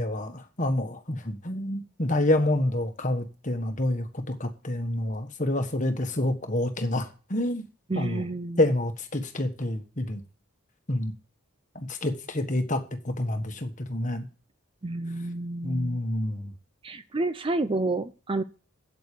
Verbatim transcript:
は、あの、ダイヤモンドを買うっていうのはどういうことかっていうのは、それはそれですごく大きな、あうの、ん。テーマを突きつけている、うん、突きつけていたってことなんでしょうけどね。ううん。ん、これ最後、あの、